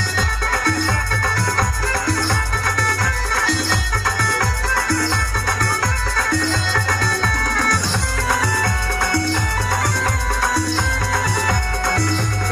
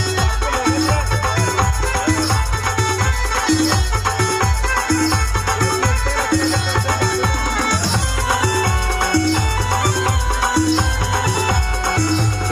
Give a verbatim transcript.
(no speech)